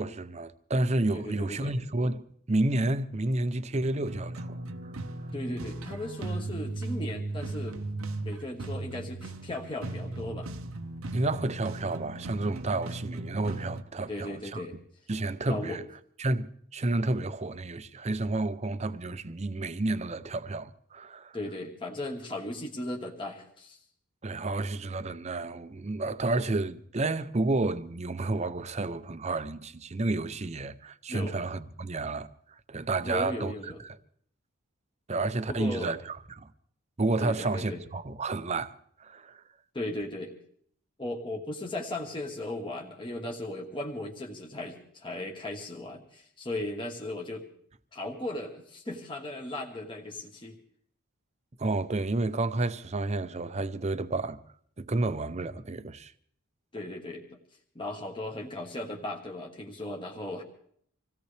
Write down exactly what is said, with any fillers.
是吗？但是有有消息说明年明年 G T A 六就要出了。对对对，他们说是今年，但是每个人说应该是跳票比较多吧。应该会跳票吧？像这种大游戏，应该会跳跳票。对对对像对，之前特啊，别我现现在特别火那游戏《黑神话：悟空》，它不就是一每一年都在跳票吗？对对，反正好游戏值得等待。对，好游戏值得等待。嗯它而且，哎，不过你有没有玩过《赛博朋克二零七七》？那个游戏也宣传了有很多年了，对，大家有有都在有有，看，对，而且它不一直在跳过票。不过它对对上线之对后很烂。对对对，我我不是在上线时候玩的，因为那时候我有观摩一阵子才才开始玩，所以那时我就逃过了他那烂的那个时期。哦，对，因为刚开始上线的时候，它一堆的 bug，你根本玩不了那个游戏。对对对，然后好多很搞笑的 bug 对吧？听说，然后